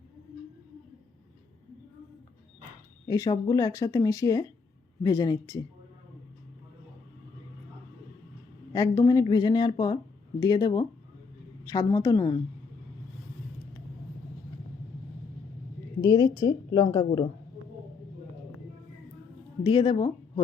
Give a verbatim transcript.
এই সবগুলো একসাথে মিশিয়ে ভেজে নিচ্ছি। এক দু মিনিট ভেজে নেওয়ার পর দিয়ে দেব স্বাদমতো নুন, দিয়ে দিচ্ছি লঙ্কা গুঁড়ো, দিয়ে দেব